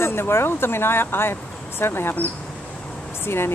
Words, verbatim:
in the world. I mean, I, I certainly haven't seen any